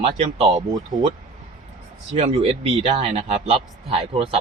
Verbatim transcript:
สามารถเชื่อมต่อบลูทูธเชื่อม ยู เอส บี ได้นะครับรับถ่ายโทรศัพท์